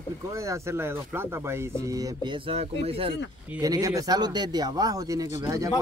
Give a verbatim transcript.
Puede hacerla de dos plantas, pa, y si mm. empieza, como dice, tiene que empezarlo desde abajo, tiene que empezar ya.